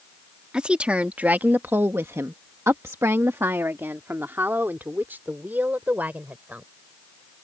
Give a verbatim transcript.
As he turned, dragging the pole with him, up sprang the fire again from the hollow into which the wheel of the wagon had sunk.